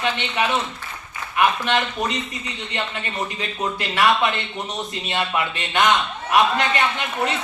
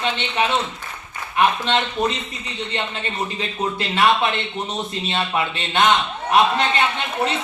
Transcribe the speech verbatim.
কারণ আপনার পরিস্থিতি যদি আপনাকে মোটিভেট করতে না পারে, কোনো সিনিয়র পারবে না আপনাকে আপনার পরিস্থিতি